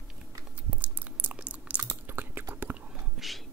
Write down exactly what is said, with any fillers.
Donc là du coup pour le moment j'ai